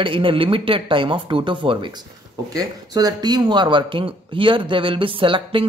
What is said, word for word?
in a limited time of two to four weeks. Okay, so the team who are working here, they will be selecting